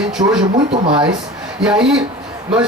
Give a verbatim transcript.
hoje muito mais. E aí nós